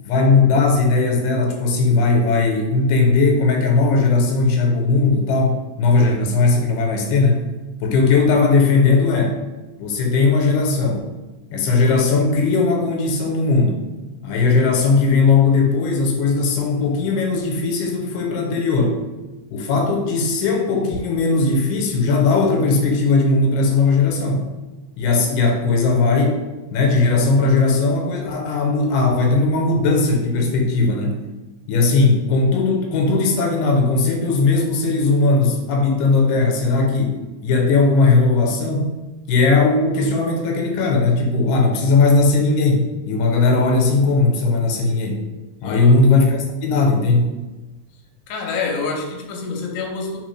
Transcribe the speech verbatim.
vai mudar as ideias dela, tipo assim, vai, vai entender como é que a nova geração enxerga o mundo, tal. Nova geração essa que não vai mais ter, né? Porque o que eu estava defendendo é, você tem uma geração, essa geração cria uma condição no mundo. Aí a geração que vem logo depois, as coisas são um pouquinho menos difíceis do que foi para a anterior. O fato de ser um pouquinho menos difícil já dá outra perspectiva de mundo para essa nova geração. E a, e a coisa vai, né, de geração para geração, a coisa, a, a, a, vai tendo uma mudança de perspectiva, né? E assim, com tudo, com tudo estagnado, com sempre os mesmos seres humanos habitando a Terra, será que ia ter alguma renovação? Que é o questionamento daquele cara, né? Tipo, ah, não precisa mais nascer ninguém. E uma galera olha assim, como não precisa mais nascer ninguém? Aí o mundo vai ficar estagnado, entende? Cara, é, eu acho que, tipo assim, você tem algumas